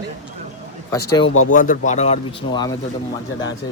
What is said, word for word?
first ఏమో బాబు గారితో పాట పాడిపించినావు, ఆమెతో మంచిగా డాన్స్